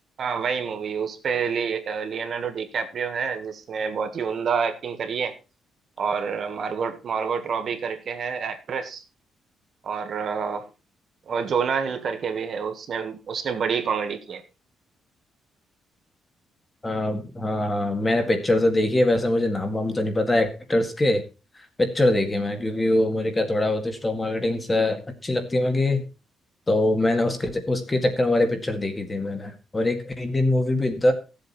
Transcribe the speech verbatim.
हाँ वही मूवी, उस पे लि, लियोनार्डो डिकैप्रियो है जिसने बहुत ही उम्दा एक्टिंग करी है। और मार्गोट मार्गोट रॉबी करके है एक्ट्रेस। और, अ, और जोना हिल करके भी है, उसने उसने बड़ी कॉमेडी की है। हाँ हाँ हाँ, मैंने पिक्चर तो देखी है, वैसे मुझे नाम वाम तो नहीं पता एक्टर्स के। पिक्चर देखी है मैं, क्योंकि वो मेरे का थोड़ा बहुत स्टॉक मार्केटिंग से अच्छी लगती है मुझे। तो मैंने उसके उसके चक्कर वाली पिक्चर देखी थी मैंने। और एक इंडियन मूवी भी द